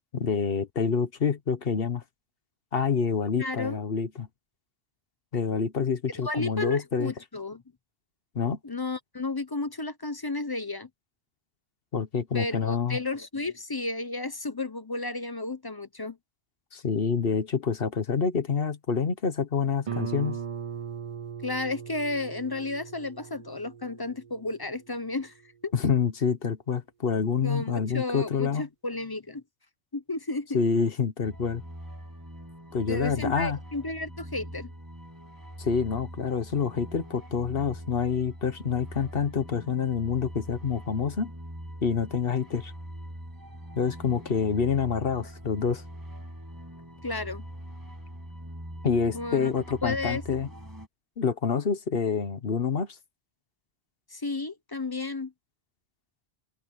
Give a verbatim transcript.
de Taylor Swift, creo que se llama. Ah, y de Dua Lipa, de Claro. Dua Lipa. De Dua Lipa sí he De escuchado Dua como Lipa no dos, tres, escucho, ¿no? no no ubico mucho las canciones de ella, Porque como que pero no. Taylor Swift sí, ella es súper popular, ella me gusta mucho. Sí, de hecho, pues a pesar de que tenga las polémicas, saca buenas canciones. Claro, es que en realidad eso le pasa a todos los cantantes populares también, Sí, tal cual, por algún, con algún que mucho otro muchas lado. polémicas. Sí, tal cual. Pues yo la Pero verdad, siempre ah, siempre hay harto hater. sí, no, claro, eso los haters por todos lados. No hay, pers- no hay cantante o persona en el mundo que sea como famosa y no tenga haters. Entonces como que vienen amarrados los dos. Claro, Y como este no otro puedes cantante, ¿lo conoces? Eh, Bruno Mars. sí, también.